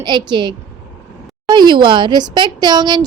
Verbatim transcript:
एक एक. Wherever you are, respect young and